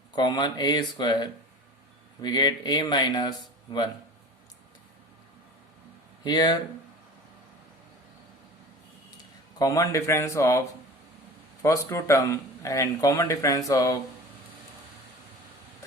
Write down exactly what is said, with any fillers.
common a square, we get a minus one. Here common difference of first two term and common difference of